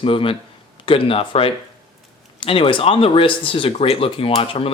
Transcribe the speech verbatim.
movement, good enough, right? Anyways, on the wrist, this is a great looking watch. I'm really